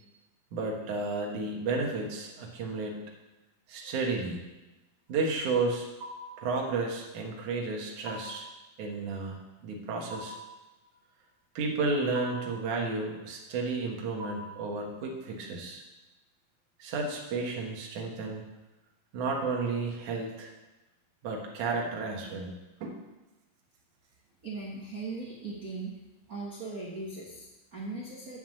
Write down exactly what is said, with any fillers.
but uh, the benefits accumulate steadily. This shows progress encourages trust in uh, the process. People learn to value steady improvement over quick fixes. Such patience strengthen not only health but character as well. Even healthy eating also reduces unnecessary